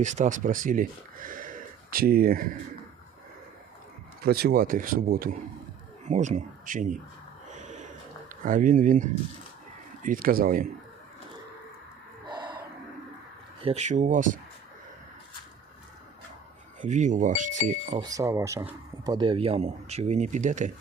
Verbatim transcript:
Міста спросили, чи працювати в суботу можна чи ні. А він, він відказав їм. Якщо у вас віл ваш, ці овса ваша упаде в яму, чи ви не підете